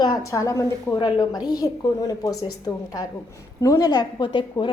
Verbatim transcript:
చాలామంది కూరల్లో మరీ ఎక్కువ నూనె పోసేస్తూ ఉంటారు. నూనె లేకపోతే కూర